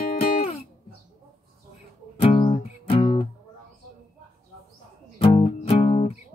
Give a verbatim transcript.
(no speech)